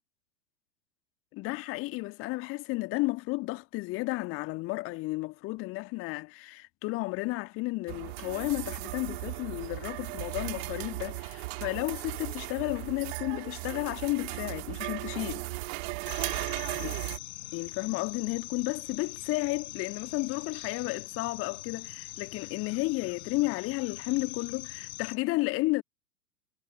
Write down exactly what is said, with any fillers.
ده حقيقي، بس انا بحس ان ده المفروض ضغط زيادة عن على المرأة. يعني المفروض ان احنا طول عمرنا عارفين ان القوامة تحديدا بالذات للرجل في موضوع المصاريف ده. فلو ست بتشتغل المفروض انها تكون بتشتغل عشان بتساعد مش عشان تشيل. يعني فاهمة قصدي ان هي تكون بس بتساعد لان مثلا ظروف الحياة بقت صعبة او كده، لكن ان هي يترمي عليها الحمل كله تحديدا لان